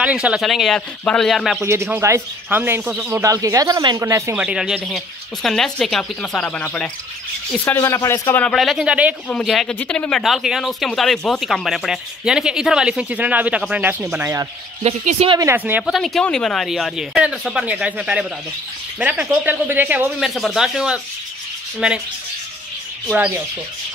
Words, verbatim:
इंशाल्लाह चलेंगे यार। बहरहाल यार मैं आपको ये दिखाऊँ गाइस, हमने इनको वो डाल के गया था ना, मैं इनको नेस्टिंग मटेरियल ये देखें, उसका नेस्ट देखें आप कितना सारा बना पड़ा है, इसका भी बना पड़ा है, इसका बना पड़ा है, लेकिन यार एक मुझे है कि जितने भी मैं डाल के गया ना उसके मुताबिक बहुत ही कम बने पड़े हैं। यानी कि इधर वाली फिंचेस ने अभी तक अपने नेस्ट नहीं बनाया यार, देखिए किसी में भी नेस्ट नहीं है, पता नहीं क्यों नहीं बना रही यार। ये मेरे अंदर सब्र नहीं है गाइस, मैं पहले बता दूँ। मैंने अपने कॉकटेल को भी देखा, वो भी मेरे से बर्दाश्त नहीं हुआ, मैंने उड़ा दिया उसको।